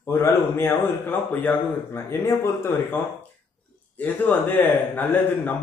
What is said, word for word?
ஒருவேளை உண்மையாகவும் இருக்கலாம், பொய்யாகவும் இருக்கலாம். என்னைய பொறுத்த வரைக்கும் எது வந்து நல்லது நம்ம